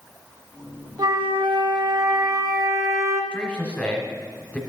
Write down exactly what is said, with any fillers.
Strange to say, the